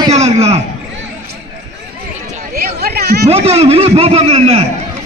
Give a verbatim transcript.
போட்டியாளர்களா போட்டியாளர் வெளியே போப்பாங்க என்ன